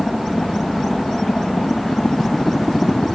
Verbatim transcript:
(no speech)